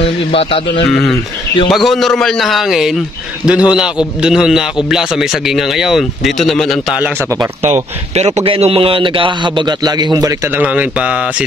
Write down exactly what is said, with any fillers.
Yung bata doon mm. yung pag ho normal na hangin, doon ho na ako doon ho na kubla sa may saginga ngayon. Dito uh. naman ang talang sa papartaw. Pero pag ganung mga naghahabag at lagi hong baliktad ang hangin pa